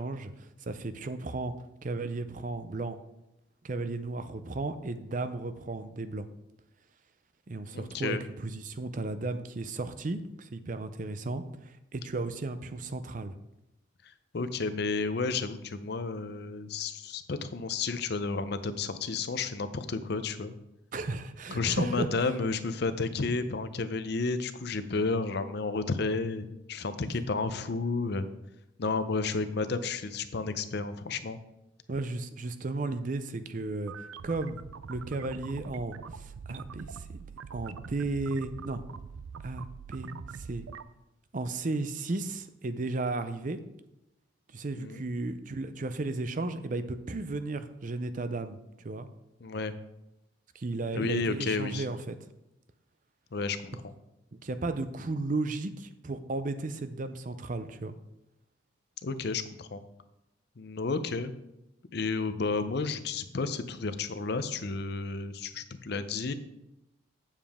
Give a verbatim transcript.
Ça fait pion prend, cavalier prend, blanc, cavalier noir reprend et dame reprend des blancs. Et on se retrouve okay. avec une position où tu as la dame qui est sortie, donc c'est hyper intéressant, et tu as aussi un pion central. Ok, mais ouais, j'avoue que moi, euh, c'est pas trop mon style, tu vois, d'avoir ma dame sortie sans, je fais n'importe quoi, tu vois. Quand je sors ma dame, je me fais attaquer par un cavalier, du coup j'ai peur, je la remets en retrait, je me fais attaquer par un fou. euh. Non, moi je suis avec ma dame, je suis, je suis pas un expert, hein, franchement. Ouais, jus- justement, l'idée c'est que euh, comme le cavalier en A, B, C, D, en D, non, A, B, C, en C six est déjà arrivé, tu sais, vu que tu, l'as- tu as fait les échanges, et ben il peut plus venir gêner ta dame, tu vois, Ouais, parce qu'il a, il a oui, été ok, échangé en oui. fait. Ouais, je comprends. Donc il n'y a pas de coup logique pour embêter cette dame centrale, tu vois. Ok, je comprends. Ok. Et euh, bah moi j'utilise pas cette ouverture-là, si tu veux, si tu veux, je peux te la dire.